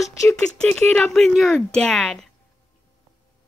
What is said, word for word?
You can stick it up in your dad.